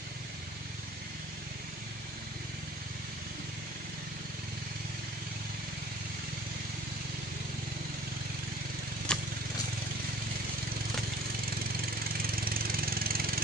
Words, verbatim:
(no speech)